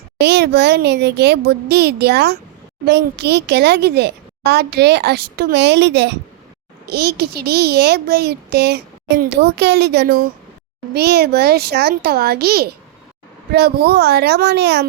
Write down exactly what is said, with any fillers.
ಬೀರ್ಬಲ್, ನಿನಗೆ ಬುದ್ಧಿ ಇದೆಯಾ? ಬೆಂಕಿ ಕೆಳಗಿದೆ, ಆದ್ರೆ ಅಷ್ಟು ಮೇಲಿದೆ. ಈ ಕಿಚಡಿ ಹೇಗೆ ಬೇಯುತ್ತೆ ಎಂದು ಕೇಳಿದನು. ಬೀರ್ಬಲ್ ಶಾಂತವಾಗಿ, ಪ್ರಭು, ಅರಮನೆಯ